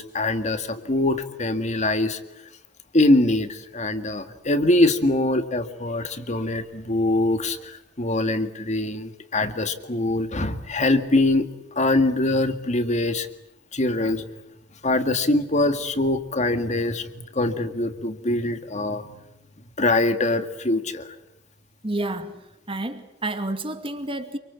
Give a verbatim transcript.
and uh, support family lives in needs. And uh, every small efforts, donate books, volunteering at the school, helping underprivileged children, are the simple show kindness contribute to build a brighter future. Yeah, and I also think that the